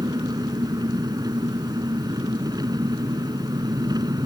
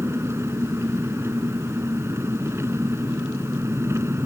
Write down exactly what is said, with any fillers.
(no speech)